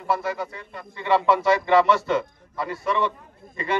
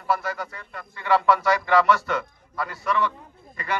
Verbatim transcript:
ग्रामपंचायत असेल, तहसील ग्रामपंचायत, ग्रामस्थ आणि सर्व ठिकाणी